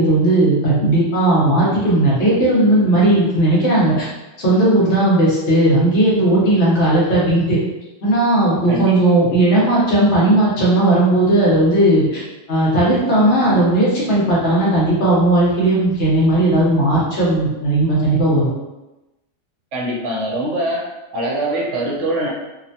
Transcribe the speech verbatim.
இது வந்து கண்டிப்பா மாத்திக்கணும். நெறைய பேர் வந்து இந்த மாரி நெனைக்கிறாங்க. சொந்த ஊர் தான் பெஸ்ட்டு. அங்கேயே இருந்து ஓட்டிடலாம் காலத்த அப்டின்ட்டு. ஆனா கண்டிப்பா. கொஞ்சம் இடமாற்றம், பணி மாற்றம்லாம் வரும்போது அத வந்து அ தவிர்க்காம அத முயற்சி பண்ணி பார்த்தாங்கன்னா, கண்டிப்பா அவங்க வாழ்க்கையிலயும் என்னைய மாரி ஏதாவது மாற்றம் கண்டிப்பா வரும். கண்டிப்பாங்க. ரொம்ப அழகாவே கருத்தோட